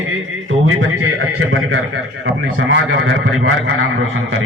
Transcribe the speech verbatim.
तो भी बच्चे अच्छे बनकर अपने समाज और घर परिवार का नाम रोशन करें।